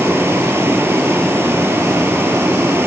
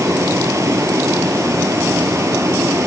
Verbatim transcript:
(no speech)